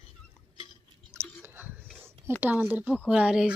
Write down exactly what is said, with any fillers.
এটা আমাদের পুকুর আর এই